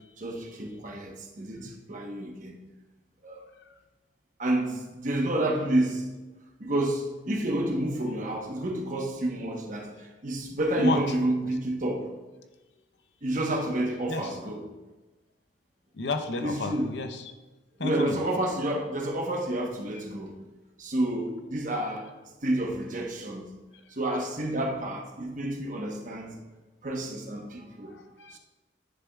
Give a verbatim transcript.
Just keep quiet. They didn't reply you again. And there's no other place, because if you're going to move from your house, it's going to cost you much that it's better you don't Much. even pick it up. You just have to let the Yes. offers go. You have to let It's offers go. true. Yes. Yeah, there's some Thankfully. offers you have, there's some offers you have to let go. So these are stage of rejections. So I've seen that part. It makes me understand persons and people.